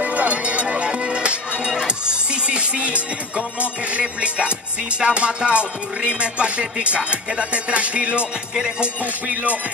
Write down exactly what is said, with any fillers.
Sí, sí, sí, como que réplica. Si te has matado, tu rima es patética. Quédate tranquilo, que eres un pupilo.